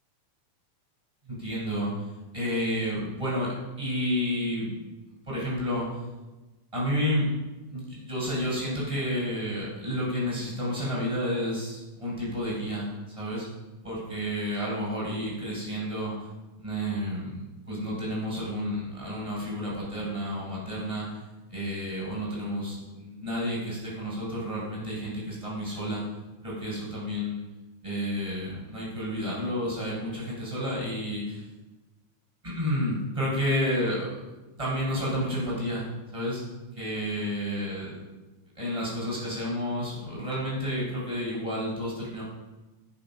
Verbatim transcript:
Entiendo. Eh, bueno, y por ejemplo, a mí, yo, o sea, yo siento que lo que necesitamos en la vida es un tipo de guía, ¿sabes? Porque a lo mejor y creciendo, eh, pues no tenemos algún, alguna figura paterna o materna, eh, o no tenemos nadie que esté con nosotros. Realmente hay gente que está muy sola. Creo que eso también eh, no hay que olvidarlo. O sea, hay mucha gente sola y creo que también nos falta mucha empatía, ¿sabes? Que en las cosas que hacemos, realmente creo que igual todos terminamos